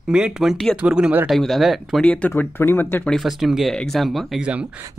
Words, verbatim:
ಮೇ ಟ್ವೆಂಟಿಯತ್ವರೆಗೂ ನಿಮ್ಮ ಹತ್ರ ಟೈಮ್ ಇದೆ. ಅಂದರೆ ಟ್ವೆಂಟಿ ಏತ್ ಟ್ವೆಂಟಿ ಟ್ವೆಂಟಿ ಮತ್ತು ಟ್ವೆಂಟಿ ಫಸ್ಟ್ ನಿಮಗೆ ಎಕ್ಸಾಮ್ ಎಕ್ಸಾಮು